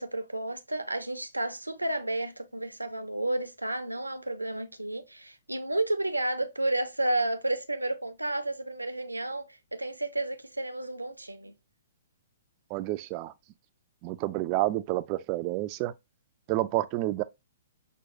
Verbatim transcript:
essa proposta, a gente está super aberto a conversar valores, tá? Não é um problema aqui. E muito obrigada por, essa, por esse primeiro contato, essa primeira reunião. Eu tenho certeza que seremos um bom time. Pode deixar. Muito obrigado pela preferência, pela oportunidade